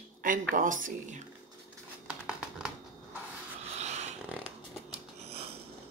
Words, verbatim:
and bossy.